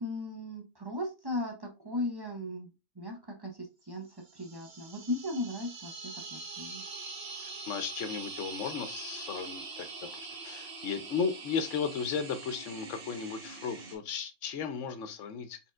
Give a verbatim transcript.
М, просто такое, м, мягкая консистенция, приятная. Вот мне оно нравится во всех отношениях. Ну, а с чем-нибудь его можно сравнить так, допустим? Е ну, если вот взять, допустим, какой-нибудь фрукт, вот с чем можно сравнить